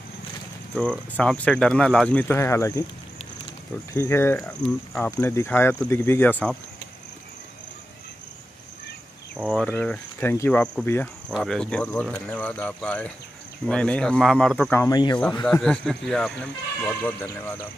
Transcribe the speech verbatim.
तो सांप से डरना लाजमी तो है हालांकि। तो ठीक है, आपने दिखाया तो दिख भी गया सांप। और थैंक यू आपको भैया, और आपको बहुत बहुत धन्यवाद, आप आए। नहीं नहीं, हम हमारा तो काम ही है वो। शानदार रेस्क्यू किया आपने, बहुत बहुत धन्यवाद आप।